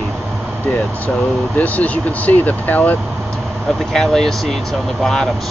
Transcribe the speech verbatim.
did. So this is, you can see the pellet of the Cattleya seeds on the bottom.